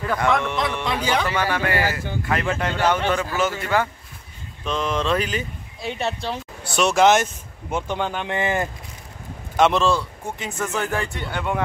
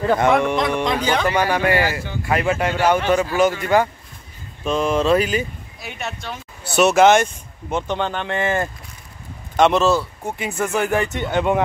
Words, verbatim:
बर्तमान आम खाइबा टाइम रे आउ थोड़े ब्लॉग जीवा तो रही। सो गाइस बर्तमान आम आमर कुकिंग शेष हो जाइए।